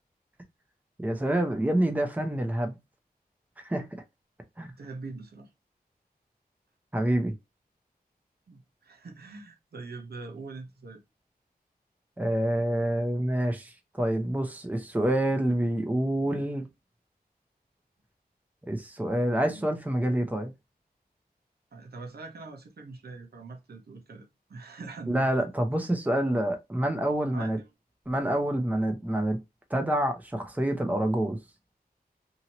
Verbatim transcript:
يا سلام يا ابني، ده فن الهبد. انت هبيت بصراحة. حبيبي. طيب آه، قول انت طيب. آه ماشي، طيب بص السؤال بيقول. السؤال عايز سؤال في مجال ايه طيب؟ طب اسألك انا وشكلك مش لاقي فعمال تقول كده لحد لا لا، طب بص السؤال ده، من أول من عادي. من أول من من ابتدع شخصية الأراجوز؟